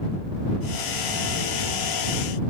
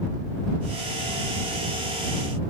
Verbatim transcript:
Shh.